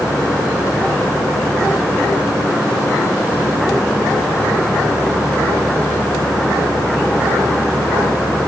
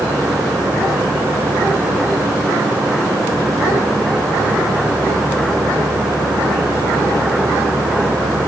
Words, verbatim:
(no speech)